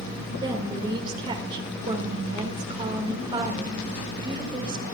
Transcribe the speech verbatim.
Then the leaves catch, forming an immense column of fire.